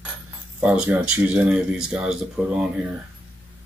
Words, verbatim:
if I was going to choose any of these guys to put on here.